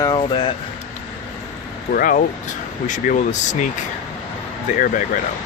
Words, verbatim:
Now that we're out, we should be able to sneak the airbag right out.